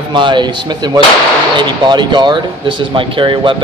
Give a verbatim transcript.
My Smith and Wesson three eighty bodyguard. This is my carry weapon.